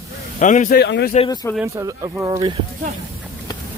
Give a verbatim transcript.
I'm gonna say I'm gonna save this for the inside for the R V.